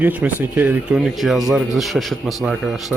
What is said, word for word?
Geçmesin ki elektronik cihazlar bizi şaşırtmasın arkadaşlar.